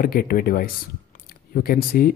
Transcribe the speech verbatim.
gateway device. You can see